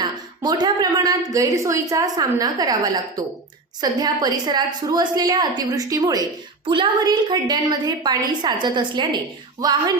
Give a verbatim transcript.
मोठ्या प्रमाणात गैरसोयीचा सामना करावा लागतो। सध्या परिसरात सुरू असलेल्या अतिवृष्टीमुळे पुलावरील खड्ड्यांमध्ये पाणी साचत असल्याने वाहन